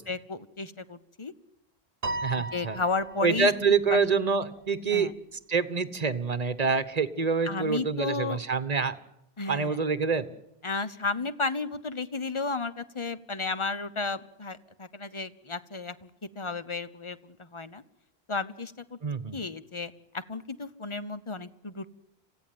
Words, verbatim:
করতে ক চেষ্টা করছি। যে আচ্ছা। খাওয়ার পরেই ওইটা দুধ তৈরি করার পান জন্য কি, কি হ্যাঁ। স্টেপ নিচ্ছেন? মানে এটাকে কিভাবে আমি পরিবর্তন তো করতেছেন? মানে সামনে আ পানির হ্যাঁ। বোতল রেখে দেন? আ সামনে পানির বোতল রেখে দিলেও আমার কাছে মানে আমার ওটা থা থাকে না যে আচ্ছা এখন খেতে হবে বা এরকম এরকমটা হয় না। তো আমি চেষ্টা করছি হুম, হুম। কি যে এখন কিন্তু ফোনের মধ্যে অনেক to do